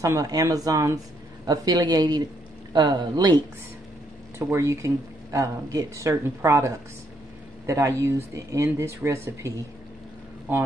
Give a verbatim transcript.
some of Amazon's affiliated uh, links to where you can uh, get certain products that I used in this recipe